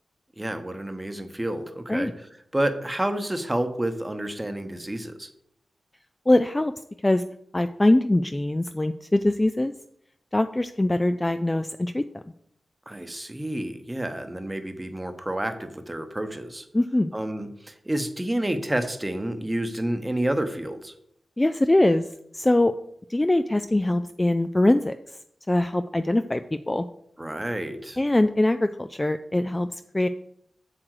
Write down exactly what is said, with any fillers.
Yeah, what an amazing field. Okay. Right. But how does this help with understanding diseases? Well, it helps because by finding genes linked to diseases, doctors can better diagnose and treat them. I see. Yeah, and then maybe be more proactive with their approaches. hmm Um, is D N A testing used in any other fields? Yes, it is. So, D N A testing helps in forensics to help identify people. Right. And in agriculture, it helps create